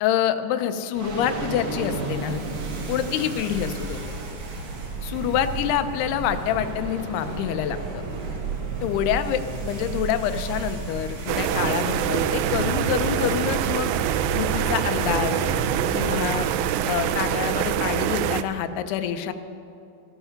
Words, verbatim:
अ, बघा सुरुवात ज्याची असते ना, कोणतीही पिढी असू दे. सुरुवातीला आपल्याला वाट्या-वाट्यांनीच माप घ्यायला लागतं. थोड्या वे म्हणजे थोड्या वर्षानंतर, थोड्या काळानंतर ते करून, करून, करूनच मग उंचीचा अंदाज किंवा अ, नारळामध्ये पाणी घेताना हाताच्या रेषा